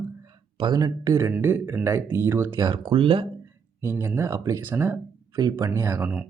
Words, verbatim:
பதினெட்டு ரெண்டு ரெண்டாயிரத்தி இருபத்தி ஆறுக்குள்ளே நீங்கள் இந்த அப்ளிகேஷனை ஃபில் பண்ணி ஆகணும்.